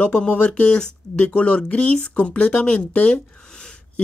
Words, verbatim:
Lo podemos ver que es de color gris completamente.